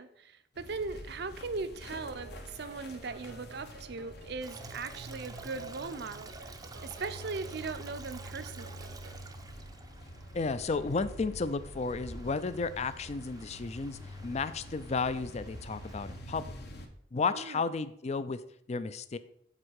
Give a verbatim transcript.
But then how can you tell if someone that you look up to is actually a good role model, especially if you don't know them personally? Yeah, so one thing to look for is whether their actions and decisions match the values that they talk about in public. Watch how Mm, they deal with their mistakes